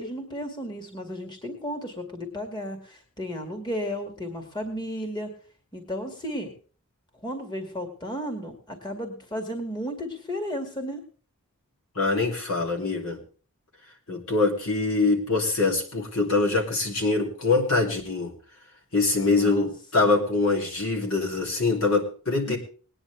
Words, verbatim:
Eles não pensam nisso, mas a gente tem contas para poder pagar, tem aluguel, tem uma família. Então, assim, quando vem faltando, acaba fazendo muita diferença, né? Ah, nem fala, amiga. Eu tô aqui possesso, porque eu tava já com esse dinheiro contadinho. Esse mês eu Nossa. tava com umas dívidas assim, eu tava pretendendo